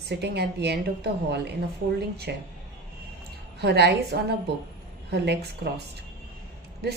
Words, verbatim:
sitting at the end of the hall in a folding chair, her eyes on a book, her legs crossed. This